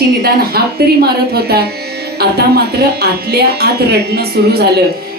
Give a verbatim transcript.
निदान हाक तरी मारत होता. आता मात्र आतल्या आत रडणं सुरू झालं.